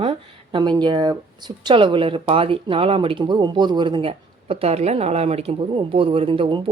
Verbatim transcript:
நம்ம இங்கே சுற்றளவில் பாதி நாலாம் அடிக்கும்போது ஒம்பது வருதுங்க. முப்பத்தாறில் நாலாம் அடிக்கும்போது ஒம்பது வருது. இந்த ஒம்பது